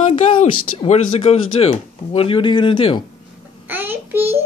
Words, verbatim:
A ghost. What does the ghost do? What, what are you going to do? I pee.